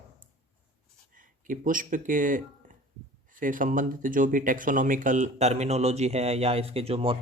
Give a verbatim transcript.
कि पुष्प के से संबंधित जो भी टेक्सोनॉमिकल टर्मिनोलॉजी है या इसके जो